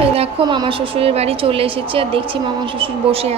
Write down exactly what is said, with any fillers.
দেখো মামা শ্বশুরের বাড়ি চলে এসেছি আর দেখছি মামা শ্বশুর বসে